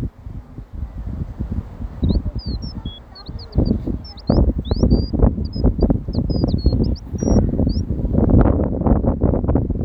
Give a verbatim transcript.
(no speech)